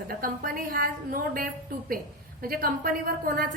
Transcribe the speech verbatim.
the company has no date to पे, म्हणजे कंपनीवर कोणाचं